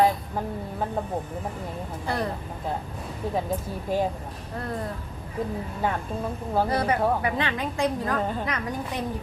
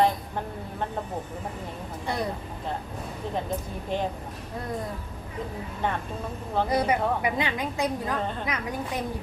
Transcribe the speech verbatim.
มันมันระบบหรือมันยังไงของมันมันก็คือกันก็ขี้แพ้พุ่นล่ะเออขึ้นน้ำทุ่งน้องทุ่งร้องอยู่ในท้องแบบน้ำยังเต็มอยู่เนาะน้ำมันยังเต็มอยู่